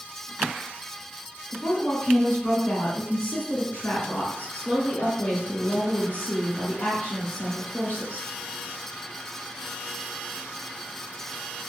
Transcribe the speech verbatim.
Before the volcanoes broke out, it consisted of trap rocks, slowly upraised to the level of the sea by the action of central forces.